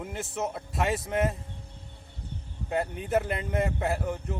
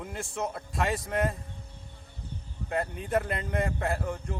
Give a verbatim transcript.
उन्नीस सौ अट्ठाईस में नीदरलैंड में जो